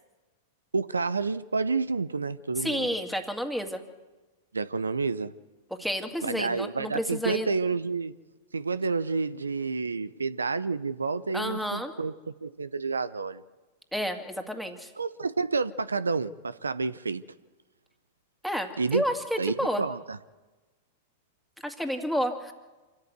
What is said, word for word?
O carro a gente pode ir junto, né? Todo mundo. Sim, já economiza. Já economiza. Porque aí não Vai precisa ir, não, dar, vai não dar precisa cinquenta ir. euros de, cinquenta euros de, de pedágio de volta e uns Aham. cinquenta, sessenta de gasóleo. É, exatamente. Uns sessenta euros pra cada um, pra ficar bem feito. É, Ida e eu acho que é volta, de ida e boa. volta. Acho que é bem de boa.